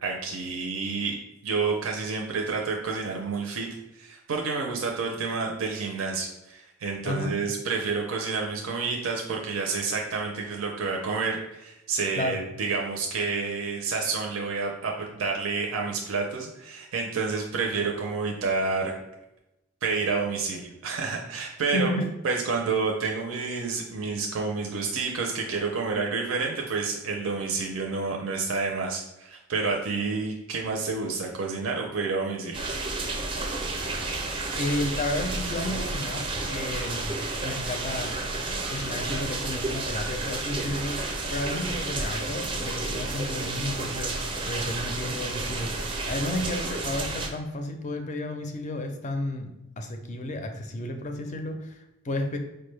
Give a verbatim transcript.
Aquí yo casi siempre trato de cocinar muy fit porque me gusta todo el tema del gimnasio. Ajá, Entonces prefiero cocinar mis comiditas porque ya sé exactamente qué es lo que voy a comer. Sé, claro. digamos, qué sazón le voy a, a darle a mis platos. Entonces prefiero como evitar pedir a domicilio. Pero pues cuando tengo mis, mis, como mis gusticos que quiero comer algo diferente, pues el domicilio no, no está de más. Pero a ti, ¿qué más te gusta? ¿Cocinar o pedir a domicilio? Eh, la verdad es que yo amo cocinar. Eh, me encanta cocinar, siento que es como una terapia. Y realmente me come hambre, pero estoy haciendo como cinco eh, pero no pido a domicilio. Además de que ahora está tan fácil poder pedir a domicilio, es tan asequible, accesible, por así decirlo. Puedes pedir